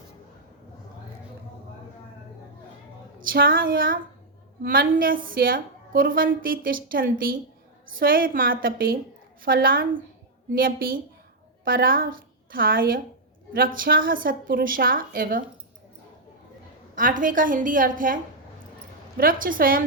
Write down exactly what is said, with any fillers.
छाया मन्यस्य कुर्वन्ति तिष्ठन्ति स्वयमातपे फलान्यपि परार्थाय रक्षाः सत्पुरुषा एव। आठवें का हिंदी अर्थ है, वृक्ष स्वयं